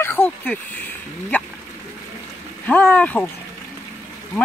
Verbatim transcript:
hageltjes. Ja, hagel.